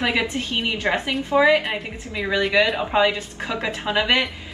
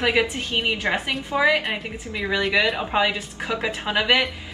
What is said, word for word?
like a tahini dressing for it, and I think it's gonna be really good. I'll probably just cook a ton of it